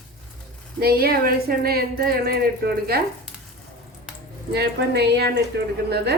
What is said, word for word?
നെയ്യ് വെളിച്ചെണ്ണ എന്ത് എണ്ണയാണ് ഇട്ട് കൊടുക്കുക. ഞാനിപ്പോൾ നെയ്യാണ് ഇട്ട് കൊടുക്കുന്നത്.